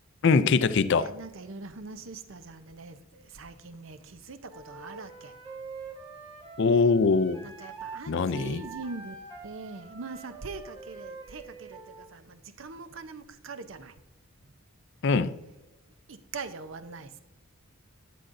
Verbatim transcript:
うん、聞いた聞いた。なんかいろいろ話したじゃんね。最近ね、気づいたことがあるわけ。おお、なんかやっぱアンチエイ何？ジングってまあさ、手かける手かけるっていうかさ、まあ、時間もお金もかかるじゃない。うん。一回じゃ終わんないし